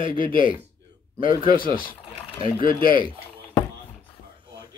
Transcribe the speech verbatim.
A good day. Merry Christmas and good day.